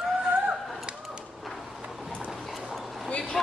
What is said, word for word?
We